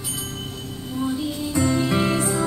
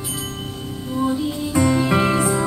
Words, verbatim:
(no speech)